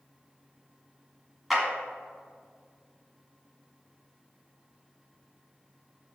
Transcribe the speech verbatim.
(no speech)